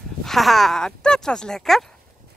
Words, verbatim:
Haha, dat was lekker.